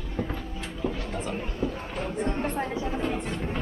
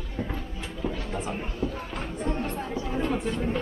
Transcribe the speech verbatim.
どうぞ。